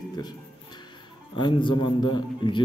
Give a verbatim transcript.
Aynı zamanda Yüce